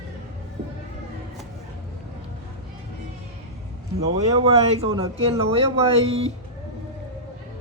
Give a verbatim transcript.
Lội áo quay, câu nào kia lội áo quay.